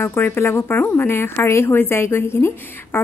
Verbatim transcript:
কৰি পেলাব পাৰো মানে খাৰে হৈ যায়গৈ হেখিনি